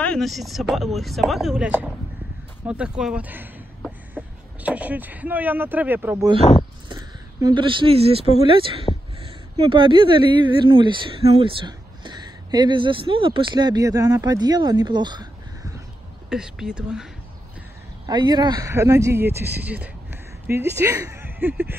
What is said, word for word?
носить собак, ой, собаки гулять. Вот такой вот. Чуть-чуть. Ну, я на траве пробую. Мы пришли здесь погулять. Мы пообедали и вернулись на улицу. Эви заснула после обеда. Она подъела неплохо. Спит вон. А Ира на диете сидит. Видите?